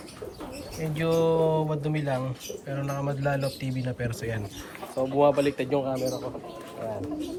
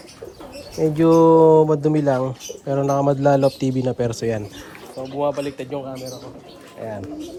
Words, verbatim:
Medyo madumi lang, pero nakamadla Love T V na perso yan. So bumabaliktad yung camera ko. Ayan.